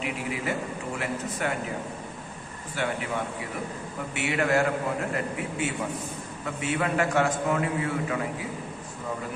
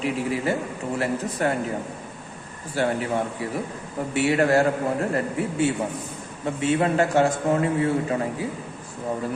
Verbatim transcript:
ഡിഗ്രിയിൽ to length seventy ആണ്. Seventy mark ചെയ്തു. അപ്പോൾ ബിയുടെ വേറെ point let be B one. അപ്പോൾ ബി വണ്ണിൻ്റെ കറസ്പോണ്ടിങ് വ്യൂ കിട്ടണമെങ്കിൽ അവിടെ